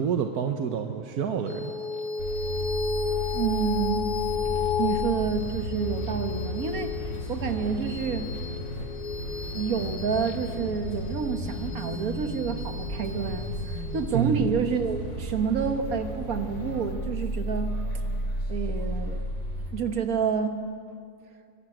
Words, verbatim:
多的帮助到有需要的人。嗯，你说的就是有道理的，因为我感觉就是有的就是有这种想法，我觉得就是一个好的开端，就总比就是什么都哎不管不顾，就是觉得，呃，就觉得。